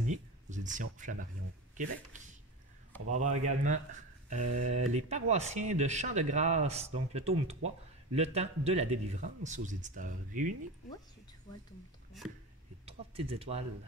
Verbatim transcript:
aux éditions Flammarion Québec. On va avoir également euh, Les paroissiens de Champ de Grâce, donc le tome trois, Le temps de la délivrance, aux éditeurs Réunis. Où est-ce que tu vois le tome trois? Les trois petites étoiles.